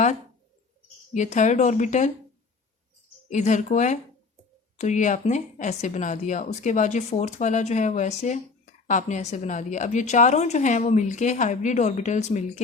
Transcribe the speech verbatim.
ये third orbital इधर को है तो ये आपने ऐसे बना दिया। उसके बाद ये फोर्थ वाला जो है वो ऐसे आपने ऐसे बना दिया। अब ये चारों जो हैं वो मिलके हाइब्रिड ऑर्बिटल्स मिलके